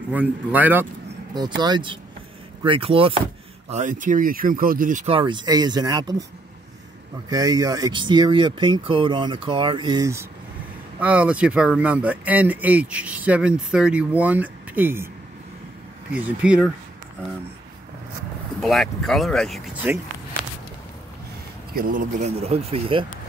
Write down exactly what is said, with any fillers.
One light up, both sides, gray cloth. Uh, interior trim code to this car is A as an apple. Okay, uh, exterior paint code on the car is, uh, let's see if I remember, N H seven thirty-one P. P as in Peter. Um, black in color, as you can see. Let's get a little bit under the hood for you here.